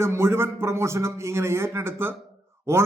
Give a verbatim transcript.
മുഴുവൻ പ്രൊമോഷനും ഇങ്ങനെ ഏറ്റെടുത്ത്